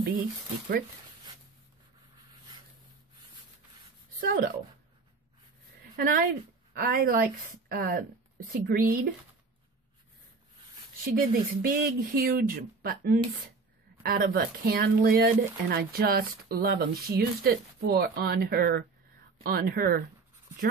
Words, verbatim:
be Secret Soto. And I I like uh, Sigrid. She did these big, huge buttons out of a can lid, and I just love them. She used it for on her on her